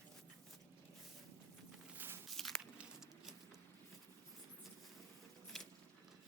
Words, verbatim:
(no speech)